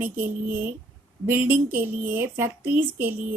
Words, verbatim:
के लिए, बिल्डिंग के लिए, फैक्ट्रीज़ के लिए